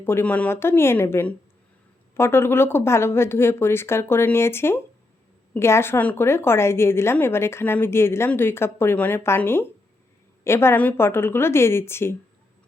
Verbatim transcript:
পরিমাণ মতো নিয়ে নেবেন। পটলগুলো খুব ভালোভাবে ধুয়ে পরিষ্কার করে নিয়েছি। গ্যাস অন করে কড়াই দিয়ে দিলাম। এবার এখানে আমি দিয়ে দিলাম দুই কাপ পরিমাণে পানি। এবার আমি পটলগুলো দিয়ে দিচ্ছি।